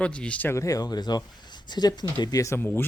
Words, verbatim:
떨어지기 시작을 해요. 그래서 새 제품 대비해서 뭐 오십